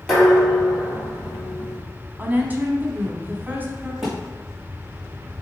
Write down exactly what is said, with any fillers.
On entering the room, the first person